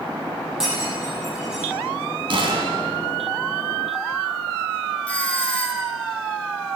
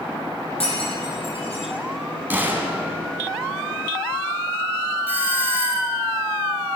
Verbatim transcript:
(no speech)